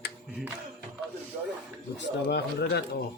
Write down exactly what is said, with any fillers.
Goods na mga kandragat, oh.